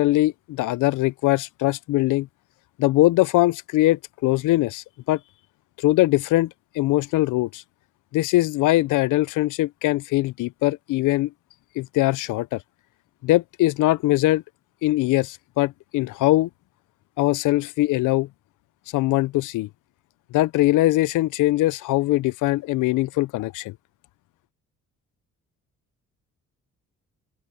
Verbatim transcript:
Similarly, the other requires trust building. The both the forms create closeliness, but through the different emotional roots. This is why the adult friendship can feel deeper even if they are shorter. Depth is not measured in years, but in how ourselves we allow someone to see. That realization changes how we define a meaningful connection.